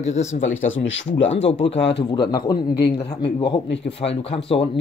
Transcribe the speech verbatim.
gerissen, weil ich da so eine schwule Ansaugbrücke hatte, wo das nach unten ging. Das hat mir überhaupt nicht gefallen. Du kamst da unten